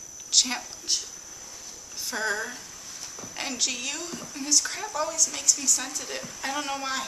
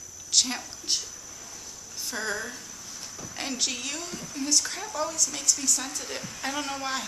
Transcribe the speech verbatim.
challenge for N G U, and this crap always makes me sensitive. I don't know why.